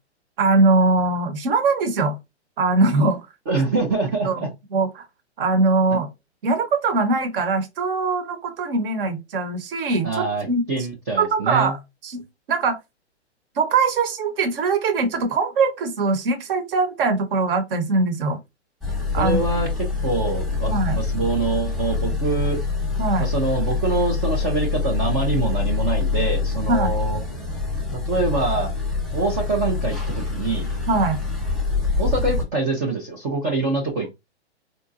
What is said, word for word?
あの、暇なんですよ。あの、えっと、もう、あの、やることがないから、人のことに目がいっちゃうし、ちょっと、ああ、仕事現ちゃうんですね。とか、しなんか、都会出身ってそれだけでちょっとコンプレックスを刺激されちゃうみたいなところがあったりするんですよ。それあのは結構、わはい、わその、僕、ま、はい、その、僕のその喋り方は訛りも何もないんで、そはい、の、例えば、大阪なんか行った時に、はい、大阪よく滞在するんですよ。そこからいろんなとこ行